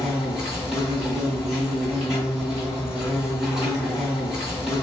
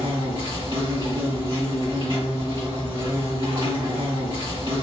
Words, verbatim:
(no speech)